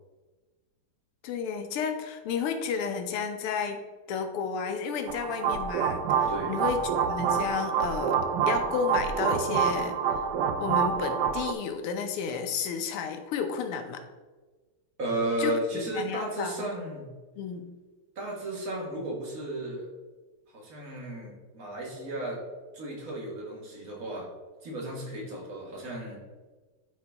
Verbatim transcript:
对耶，这样你会觉得很像在德国啊，因为你在外面嘛，你对。会觉得很像呃，要购买到一些我们本地有的那些食材会有困难嘛？就比呃，其如讲你要实大致找，上，嗯大致上，如果不是好像马来西亚最特有的东西的话，基本上是可以找到的。好像